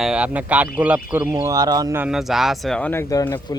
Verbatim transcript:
আপনার কাঠগোলাপ করবো আর অন্যান্য যা আছে অনেক ধরনের ফুল